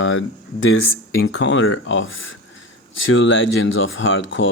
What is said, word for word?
Uh, this encounter of two legends of hardcore